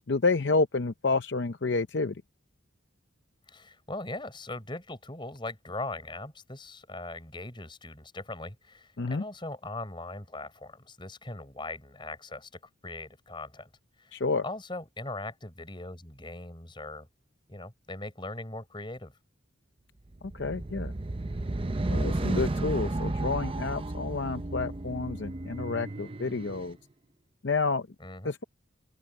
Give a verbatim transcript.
Do they help in fostering creativity? Well, yeah, so digital tools like drawing apps, this uh, engages students differently, and Mhm. also online platforms. This can widen access to creative content. Sure. Also, interactive videos and games are, you know, they make learning more creative. Okay, yeah. Those are good tools. So drawing apps, online platforms, and interactive videos. Now, hmm as